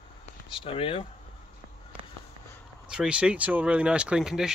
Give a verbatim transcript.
Stereo. Three seats, all really nice clean condition.